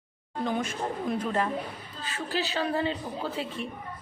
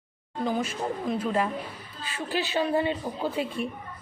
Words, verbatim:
নমস্কার বন্ধুরা, সুখের সন্ধানের পক্ষ থেকে